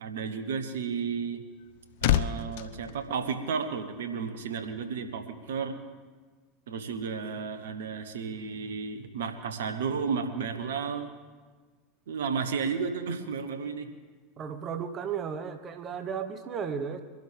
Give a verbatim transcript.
ada juga si uh, siapa Pau Victor tuh, tapi belum bersinar juga tuh dia Pau Victor. Terus juga ada si Marc Casado, Marc Bernal, La Masia juga tuh baru-baru ini. Produk-produkannya kayak nggak ada habisnya gitu ya.